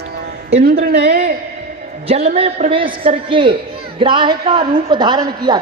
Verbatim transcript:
इंद्र ने जल में प्रवेश करके ग्राह का रूप धारण किया।